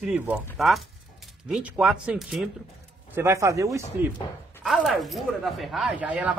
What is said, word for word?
estribo, ó, tá? vinte e quatro centímetros, você vai fazer o estribo. A largura da ferragem, aí ela vai